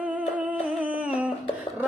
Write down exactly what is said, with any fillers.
(no speech)